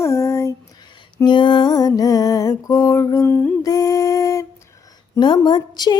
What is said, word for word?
ஞான கொழுந்தே நமச்சிவாய